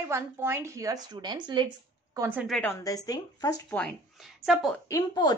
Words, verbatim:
one point here, students. Let's concentrate on this thing. First point. Suppose impose